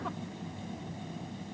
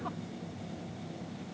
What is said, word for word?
(no speech)